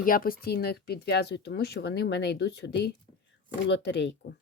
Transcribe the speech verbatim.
Я постійно їх підв'язую, тому що вони в мене йдуть сюди у лотерейку.